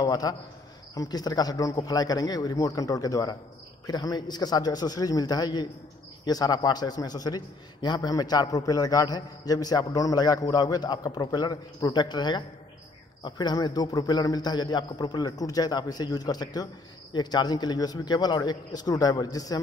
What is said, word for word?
हुआ था, हम किस तरीक़ा से ड्रोन को फ्लाई करेंगे रिमोट कंट्रोल के द्वारा। फिर हमें इसके साथ जो एसेसरीज मिलता है, ये ये सारा पार्ट्स है इसमें एसेसरीज। यहाँ पे हमें चार प्रोपेलर गार्ड है, जब इसे आप ड्रोन में लगा के उड़ाओगे तो आपका प्रोपेलर प्रोटेक्ट रहेगा। और फिर हमें दो प्रोपेलर मिलता है, यदि आपका प्रोपेलर टूट जाए तो आप इसे यूज कर सकते हो। एक चार्जिंग के लिए यूएसबी केबल और एक स्क्रू ड्राइवर, जिससे हम